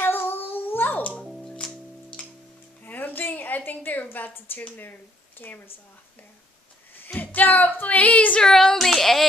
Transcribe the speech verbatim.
Hello! I don't think, I think they're about to turn their cameras off now. No, please roll the A.